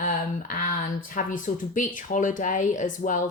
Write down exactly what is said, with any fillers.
Um, and have your sort of beach holiday as well